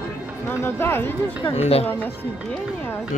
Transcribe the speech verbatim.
Ну, ну да, видишь, как да. Было на сиденье.